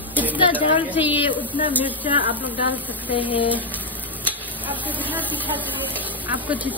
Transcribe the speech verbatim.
जितना झाल चाहिए उतना मिर्चा आप लोग डाल सकते हैं। आपको जितना तीखा चाहिए आपको